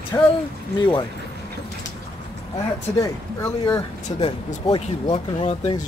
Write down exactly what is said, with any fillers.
Tell me why. I had today, earlier today, this boy keeps walking around things.